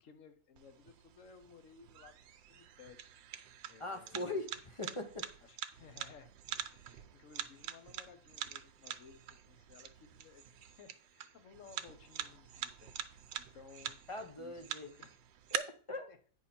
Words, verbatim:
Porque minha, minha vida toda eu morei lá no cemitério. É, ah, foi? É, inclusive uma namoradinha mesmo, uma vez que eu conheci ela que tá, vamos dar uma voltinha no cemitério. Então. Tá doido.